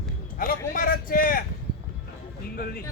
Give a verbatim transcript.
હાલો કુમાર જ છે સિંગલ ની